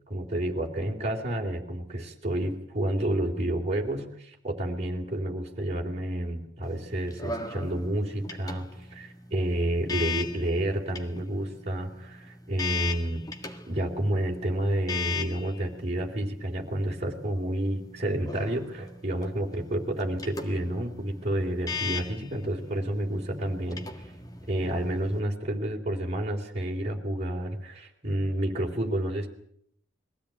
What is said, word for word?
Como te digo, acá en casa eh, como que estoy jugando los videojuegos o también pues me gusta llevarme a veces escuchando música, eh, le- leer también me gusta. em, ya como en el tema de, digamos, de actividad física, ya cuando estás como muy sedentario, digamos como que el cuerpo también te pide, ¿no? Un poquito de, de actividad física, entonces por eso me gusta también eh, al menos unas tres veces por semana sé ir a jugar mm, microfútbol, no sé